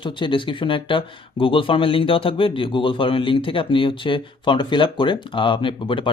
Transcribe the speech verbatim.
হচ্ছে ডেসক্রিপশনে একটা গুগল ফর্মের লিঙ্ক দেওয়া থাকবে। গুগল ফর্মের লিঙ্ক থেকে আপনি হচ্ছে ফর্মটা ফিল আপ করে আপনি বইটা